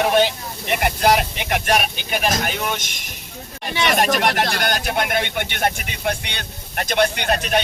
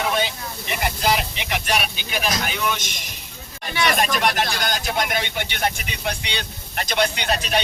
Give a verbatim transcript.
एक हजार एक हजार एक हजार आयुष सातशे पाच सातशे दहा सातशे पंधरा वीस पंचवीस सातशे तीस पस्तीस सातशे पस्तीस सातशे